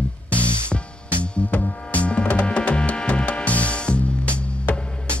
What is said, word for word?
(no speech)